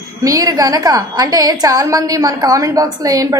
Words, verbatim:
మీరు గనక అంటే చాలా మంది మన కామెంట్ బాక్స్ లో ఏం